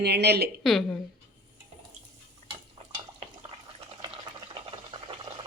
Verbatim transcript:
ಎಣ್ಣೆಯಲ್ಲಿ